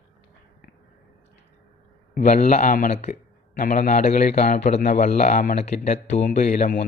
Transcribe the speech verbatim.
വെള്ള ആമണക്ക്. നമ്മുടെ നാടുകളിൽ കാണപ്പെടുന്ന വെള്ള ആമണക്കിൻ്റെ തൂമ്പ് ഇല മൂന്ന്.